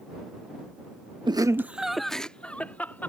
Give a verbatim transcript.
(no speech)